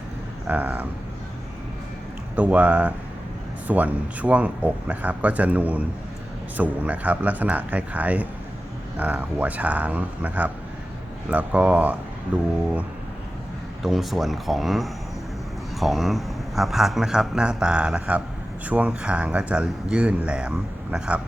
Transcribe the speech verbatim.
ตัวส่วนช่วงอกนะครับก็จะนูนสูงนะครับลักษณะคล้ายๆหัวช้างนะครับแล้วก็ดูตรงส่วนของของพระพักตร์นะครับหน้าตานะครับช่วงคางก็จะยื่นแหลมนะครับ